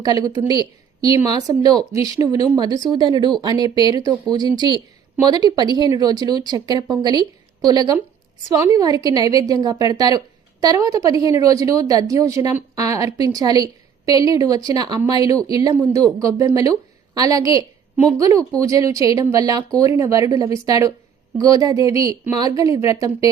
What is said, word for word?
కలుగుతుంది. ఈ మాసంలో విష్ణువును మధుసూదనుడు అనే పేరుతో పూజించి మొదటి పదిహేను రోజులు చక్కెర పొంగలి, పులగం స్వామివారికి నైవేద్యంగా పెడతారు. తర్వాత పదిహేను రోజులు దధ్యోజనం అర్పించాలి. పెళ్లిడు వచ్చిన అమ్మాయిలు ఇళ్ల ముందు గొబ్బెమ్మలు అలాగే ముగ్గులు పూజలు చేయడం వల్ల కోరిన వరుడు లభిస్తాడు. గోదాదేవి మార్గళి వ్రతం